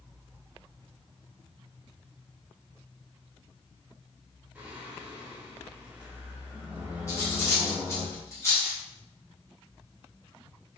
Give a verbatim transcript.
(no speech)